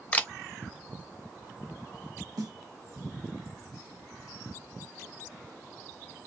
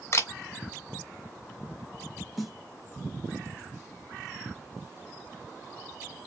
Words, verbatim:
(no speech)